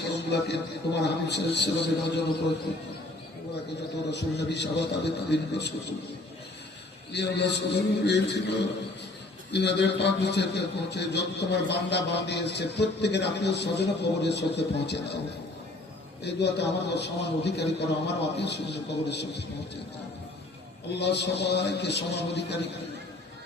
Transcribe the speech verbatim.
গুলোকে তোমার হাবিব সাল্লাল্লাহু আলাইহি ওয়াসাল্লামের নজর উপর তোমরাকে যত রাসূল নবী সাহাবা তাদের তাবিঈন রাসূল ইয়া আল্লাহ সুবহানাহু ইনাদের পাক পৌঁছাতে পৌঁছে যত তোমার বান্দা বান্দী এসেছে প্রত্যেকের আত্মীয় স্বজন কবরের সাথে পৌঁছে দাও। এই দোয়াতে আমাদের সমান অধিকারী করো, আমার আত্মীয় স্বজন কবরের সাথে পৌঁছে দাও। আল্লাহ সবাইকে সমান অধিকারী